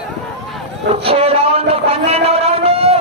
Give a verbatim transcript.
వచ్చే రౌండ్ పన్నెండవ రౌండ్